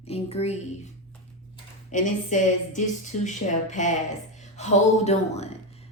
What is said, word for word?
and grieve. And it says, this too shall pass. Hold on.